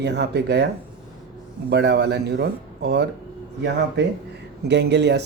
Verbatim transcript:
यहाँ पे गया बड़ा वाला न्यूरॉन और यहाँ पे गैंग्लिया